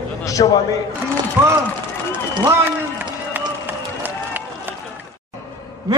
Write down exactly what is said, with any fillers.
що вони...